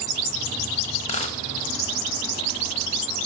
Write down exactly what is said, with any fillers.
(no speech)